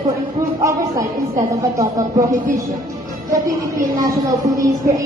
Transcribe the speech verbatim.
for improved oversight instead of a total prohibition. The Philippine National Police created